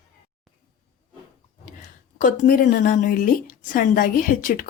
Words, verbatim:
ಕೊತ್ತಂಬರಿನ ನಾನು ಇಲ್ಲಿ ಸಣ್ಣದಾಗಿ ಹೆಚ್ಚಿಟ್ಕೊ